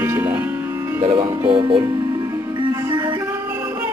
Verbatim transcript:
sila, dalawang couple.